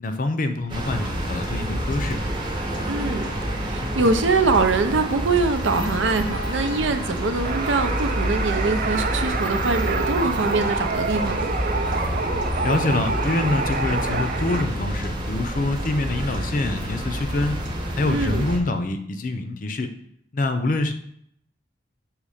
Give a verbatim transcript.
那方便不同的患者和对应的科室。嗯，有些老人他不会用导航 app，那医院怎么能让不同的年龄和需求的患者都能方便的找到地方呢？了解了，医院呢就会结合多种方式，比如说地面的引导线、颜色区分，还有人嗯，工导医以及语音提示。那无论是